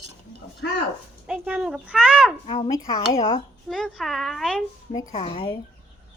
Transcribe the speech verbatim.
กับข้าวไปทำกับข้าวเอาไม่ขายเหรอไม่ขายไม่ขาย